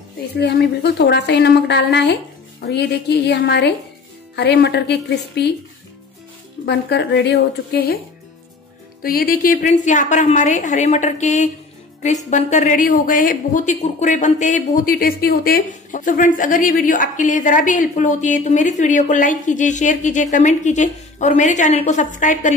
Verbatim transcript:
तो इसलिए हमें बिल्कुल थोड़ा सा ही नमक डालना है। और ये देखिए ये हमारे हरे मटर के क्रिस्पी बनकर रेडी हो चुके हैं। तो ये देखिए फ्रेंड्स, यहाँ पर हमारे हरे मटर के क्रिस्प बनकर रेडी हो गए हैं। बहुत ही कुरकुरे बनते हैं, बहुत ही टेस्टी होते हैं। तो फ्रेंड्स, अगर ये वीडियो आपके लिए जरा भी हेल्पफुल होती है तो मेरी इस वीडियो को लाइक कीजिए, शेयर कीजिए, कमेंट कीजिए और मेरे चैनल को सब्सक्राइब करिए।